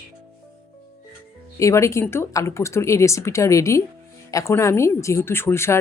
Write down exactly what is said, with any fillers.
এবারে কিন্তু আলু পোস্তর এই রেসিপিটা রেডি। এখন আমি যেহেতু সরিষার